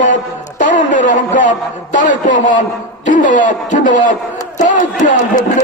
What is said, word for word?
তারুণ্যের অহংকার তারেক রহমান জিন্দাবাদ জিন্দাবাদ তারেক